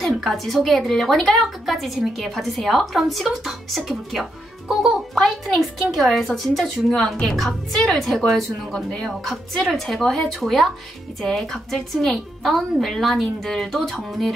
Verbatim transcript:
템까지 소개해드리려고 하니까요. 끝까지 재밌게 봐주세요. 그럼 지금부터 시작해볼게요. 고고! 화이트닝 스킨케어에서 진짜 중요한 게 각질을 제거해주는 건데요. 각질을 제거해줘야 이제 각질층에 있던 멜라닌들도 정리를